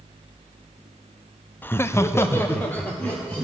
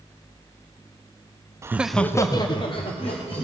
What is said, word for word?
(no speech)